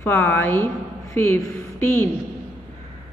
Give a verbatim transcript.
five, fifteen.